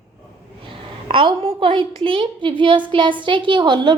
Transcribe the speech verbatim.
आउ मु कहितली previous class रे कि हलो